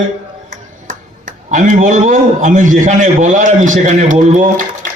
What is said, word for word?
আমি বলবো, আমি যেখানে বলার আমি সেখানে বলবো।